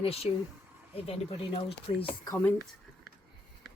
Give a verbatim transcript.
issue. If anybody knows, please comment.